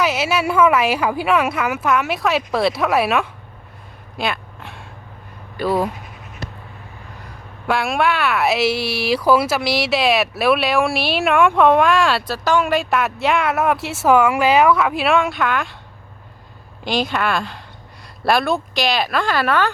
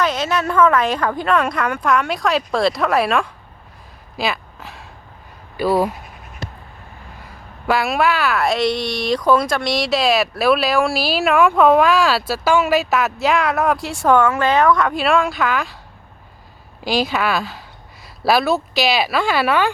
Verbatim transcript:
ไอ้นั่นเท่าไหร่ค่ะพี่น้องค่ะฟ้าไม่ค่อยเปิดเท่าไหร่เนาะเนี่ยดูหวังว่าไอ้คงจะมีแดดเร็วๆนี้เนาะเพราะว่าจะต้องได้ตัดหญ้ารอบที่สองแล้วค่ะพี่น้องค่ะนี่ค่ะแล้วลูกแกะเนาะค่ะเนาะ